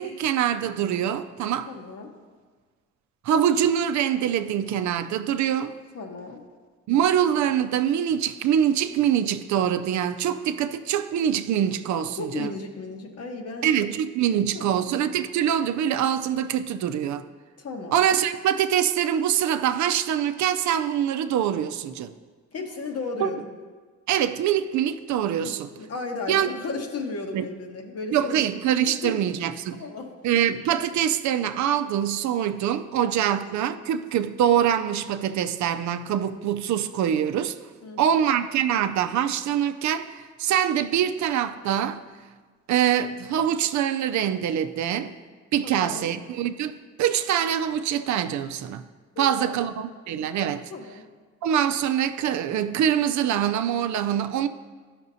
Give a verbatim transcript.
kenarda duruyor. Tamam. Tamam. Havucunu rendeledin, kenarda duruyor. Tamam. Marullarını da minicik minicik minicik doğradın. Yani çok dikkat et, çok minicik minicik olsun çok canım. Minicik minicik. Ay, ben... Evet, çok minicik olsun. Öteki türlü olunca böyle ağzında kötü duruyor. Tamam. Ondan sonra patateslerin bu sırada haşlanırken sen bunları doğruyorsun canım. Hepsini doğruyorum. Evet, minik minik doğruyorsun. Ayrı ayrı yani, karıştırmıyorum birbirine. Böyle yok hayır, karıştırmayacaksın. Ee, patateslerini aldın, soydun ocakta. Küp küp doğranmış patateslerden kabuksuz koyuyoruz. Onlar kenarda haşlanırken sen de bir tarafta e, havuçlarını rendeledin. Bir kaseye koydun. Üç tane havuç yeter canım sana. Fazla kalabalık değiller, evet. Ondan sonra kırmızı lahana, mor lahana, onu